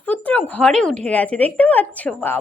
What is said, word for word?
পুত্র ঘরে উঠে গেছে, দেখতে পাচ্ছ? বাবা